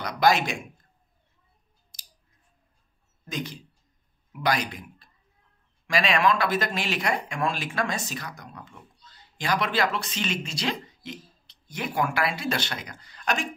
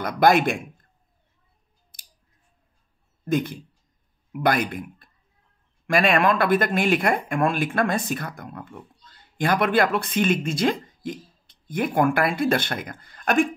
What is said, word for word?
By bank, देखिए by bank, मैंने amount अभी तक नहीं लिखा है, अमाउंट लिखना मैं सिखाता हूं आप लोग। यहां पर भी आप लोग सी लिख दीजिए, ये ये कॉन्ट्रा एंट्री दर्शाएगा। अभी